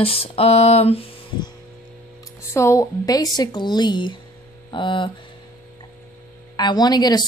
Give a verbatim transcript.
Um, so basically, uh, I want to get a